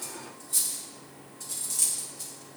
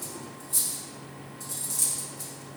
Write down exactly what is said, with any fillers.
(no speech)